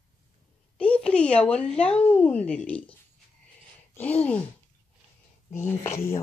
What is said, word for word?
Leave Leo alone, Lily. Lily, leave Leo